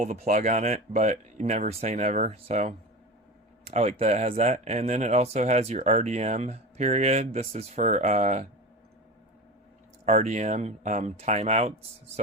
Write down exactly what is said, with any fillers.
pull the plug on it, but you never say never. So I like that it has that. And then it also has your R D M period. This is for uh, R D M um, timeouts. So